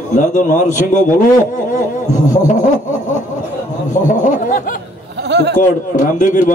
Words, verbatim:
দাদু নরসিংহ বলো রামদেবীর